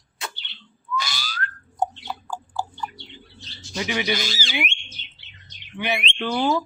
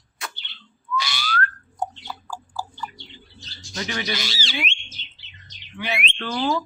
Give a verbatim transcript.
Mithu Mithu Mithu